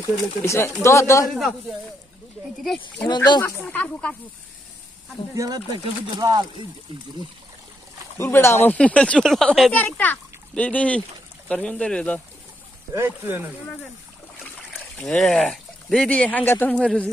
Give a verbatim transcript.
इसमें दो दो इसमें दो तू बेटा हम चोल वाला है दे दे परफ्यूम दे रे दो ए तू ए दे दे हंगा तुम कर